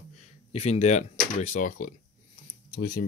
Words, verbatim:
If in doubt, recycle it. Lithium